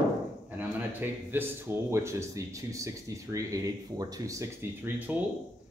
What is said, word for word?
And I'm going to take this tool, which is the two sixty-three, eight eighty-four two sixty-three tool,